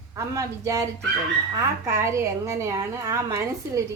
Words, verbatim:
അമ്മ വിചാരിച്ചിട്ടുണ്ട്. ആ കാര്യം എങ്ങനെയാണ് ആ മനസ്സിലിരിക്കുന്നത്